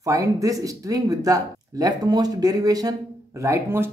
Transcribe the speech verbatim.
Find this string with the leftmost derivation, rightmost